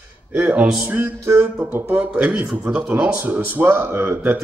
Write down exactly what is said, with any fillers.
Et ensuite, pop, pop, pop, et oui, il faut que votre ordonnance soit euh, datée